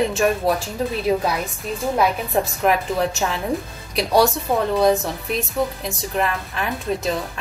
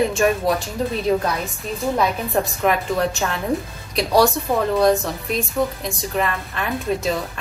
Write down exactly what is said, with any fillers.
Enjoyed watching the video, guys. Please do like and subscribe to our channel. You can also follow us on Facebook, Instagram and Twitter